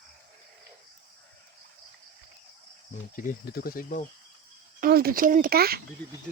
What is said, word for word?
Oh, sige, dito ka sa ibaw. Oh, picture ka? Dito, dito.